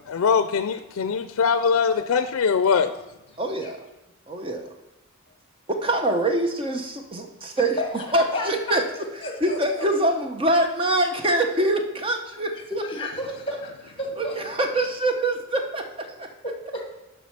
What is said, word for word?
And bro, can you can you travel out of the country or what? Oh yeah, oh yeah. What kind of racist state? He said, because I'm a black man, can't leave the country. What kind of shit is that?